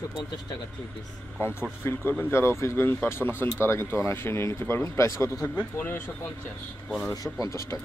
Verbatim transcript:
পঞ্চাশ টাকা three piece. Comfort feel করবেন যারা অফিস গোয়িং পারসন আছেন তারা কিন্তু অনায়াসে নিয়ে নিতে পারবেন। প্রাইস কত থাকবে? পনেরোশো পঞ্চাশ পনেরোশো পঞ্চাশ টাকা।